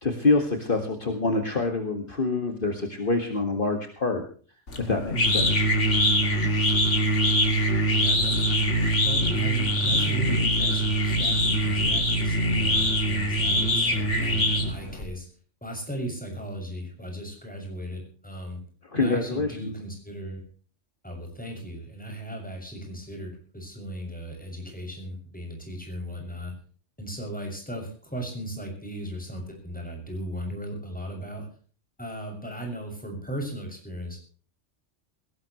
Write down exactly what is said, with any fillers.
to feel successful, to want to try to improve their situation on a large part, if that makes sense. My case, well, I study psychology. Well, I just graduated. Um, I actually do Congratulations. consider, uh, well, thank you. And I have actually considered pursuing uh, education, being a teacher and whatnot. And so, like, stuff, questions like these are something that I do wonder a a lot about. Uh, but I know from personal experience,